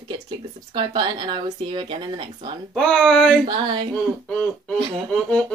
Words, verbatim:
forget to click the subscribe button, and I will see you again in the next one. Bye! Bye!